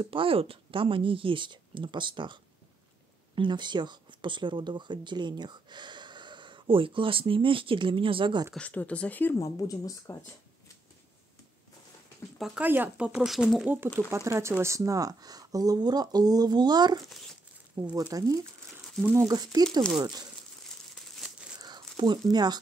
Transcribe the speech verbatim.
засыпают, там они есть на постах, на всех в послеродовых отделениях. Ой, классные мягкие, для меня загадка, что это за фирма, будем искать. Пока я по прошлому опыту потратилась на Лавулар, вот они много впитывают по, мяг,